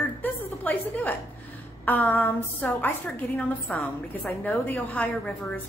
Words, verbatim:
this is the place to do it. Um, so I start getting on the phone because I know the Ohio River is